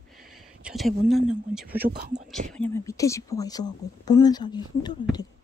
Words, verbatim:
자세히 못 낳는 건지 부족한 건지. 왜냐면 밑에 지퍼가 있어갖고 보면서 하기 힘들어요 되게.